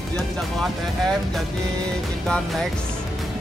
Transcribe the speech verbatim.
Dia tidak bawa A T M, jadi kita next